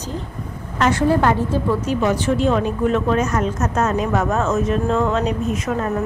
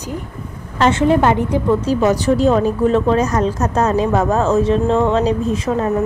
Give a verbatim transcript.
আসলে বাড়িতে প্রতি বছরই অনেকগুলো করে হালখাতা আনে বাবা, ওই জন্য মানে ভীষণ আনন্দ